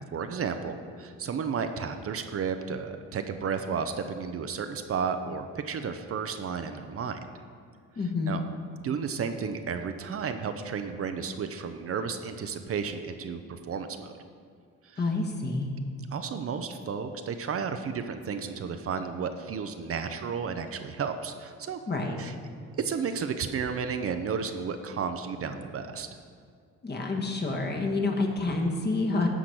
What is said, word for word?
For example, someone might tap their script, uh, take a breath while stepping into a certain spot, or picture their first line in their mind. Now, Hmm. doing the same thing every time helps train the brain to switch from nervous anticipation into performance mode. I see. Also, most folks, they try out a few different things until they find what feels natural and actually helps. So, Right. it's a mix of experimenting and noticing what calms you down the best. Yeah, I'm sure. And you know, I can see how